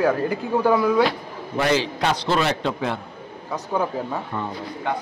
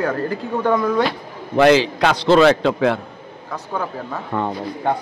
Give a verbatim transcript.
Pair, এটা কি কবুতর আমিনুল ভাই? ভাই কাজ করো একটা পেয়ার। কাজ করা পেয়ার না? হ্যাঁ ভাই কাজ